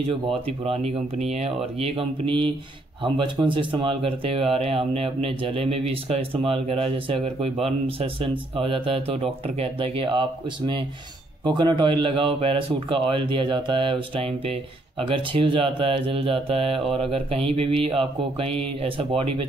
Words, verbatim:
जो बहुत ही पुरानी कंपनी है और ये कंपनी हम बचपन से इस्तेमाल करते हुए आ रहे हैं। हमने अपने जले में भी इसका इस्तेमाल करा है। जैसे अगर कोई बर्न सेशन आ जाता है तो डॉक्टर कहता है कि आप इसमें कोकोनट ऑयल लगाओ, पैरासूट का ऑयल दिया जाता है उस टाइम पे। अगर छिल जाता है, जल जाता है और अगर कहीं पे भी आपको कहीं ऐसा बॉडी पे